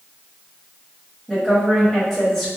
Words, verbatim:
The covering acts as